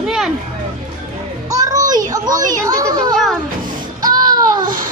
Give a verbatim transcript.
Ano yan? Aroy! Agoy! Agoy!